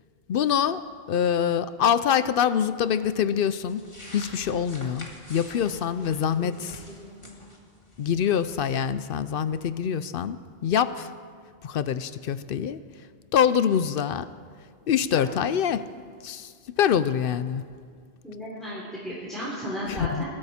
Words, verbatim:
Bunu e, altı ay kadar buzlukta bekletebiliyorsun. Hiçbir şey olmuyor. Yapıyorsan ve zahmet giriyorsa, yani sen zahmete giriyorsan yap bu kadar içli köfteyi. Doldur buzluğa. üç dört ay ye. Süper olur yani. Ne zaman gidip yapacağım sana zaten.